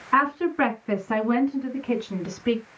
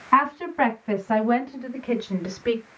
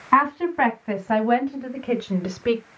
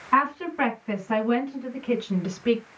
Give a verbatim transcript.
After breakfast I went into the kitchen to speak